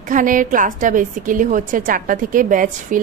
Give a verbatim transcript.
এখানের ক্লাসটা বেসিক্যালি হচ্ছে চারটা থেকে ব্যাচ ফিল